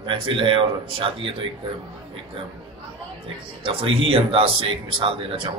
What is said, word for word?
महफिल है और शादी है तो एक एक, एक तफरीही अंदाज से एक मिसाल देना चाहूँगा।